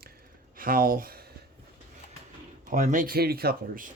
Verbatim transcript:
how, how I make K D couplers.